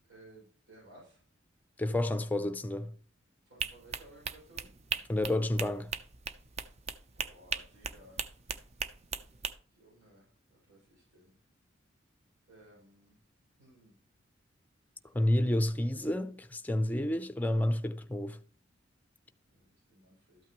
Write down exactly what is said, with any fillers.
Äh, der was? Der Vorstandsvorsitzende Von, von welcher Organisation? von der Deutschen Bank. Boah, Digga. Junge, was weiß ich denn? Ähm, hm. Cornelius Riese, Christian Sewig oder Manfred Knof? Ich bin Manfred.